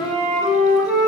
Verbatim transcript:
(no speech)